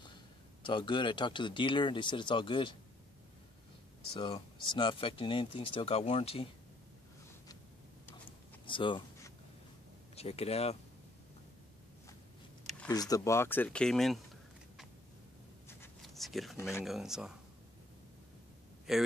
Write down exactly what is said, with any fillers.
It's all good. I talked to the dealer and they said it's all good. So it's not affecting anything. Still got warranty. So check it out. Here's the box that it came in. Let's get it from Mango and saw.